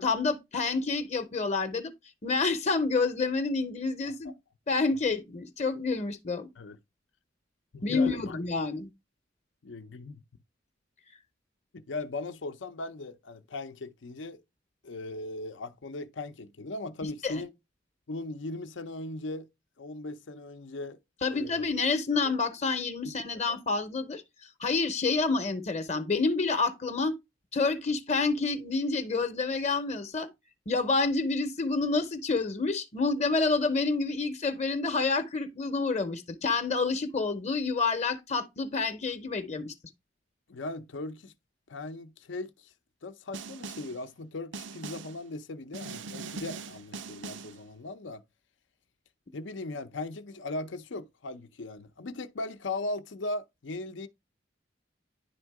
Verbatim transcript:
tam da pancake yapıyorlar dedim. Meğersem gözlemenin İngilizcesi pancake'miş. Çok gülmüştüm. Evet. Bilmiyordum yani. yani. Yani bana sorsan ben de hani pancake deyince e, aklıma direkt pancake gelir ama tabii işte, senin bunun yirmi sene önce, on beş sene önce. Tabii e, tabii neresinden baksan yirmi seneden fazladır. Hayır şey ama enteresan. Benim bile aklıma Turkish pancake deyince gözleme gelmiyorsa yabancı birisi bunu nasıl çözmüş? Muhtemelen o da benim gibi ilk seferinde hayal kırıklığına uğramıştır. Kendi alışık olduğu yuvarlak tatlı pancake'i beklemiştir. Yani Turkish pancake da saçma bir şey. Aslında Turkish pizza falan dese bile yani belki de anlaşılıyor o zamandan da. Ne bileyim yani pancake hiç alakası yok halbuki yani. Bir tek belki kahvaltıda yenildiği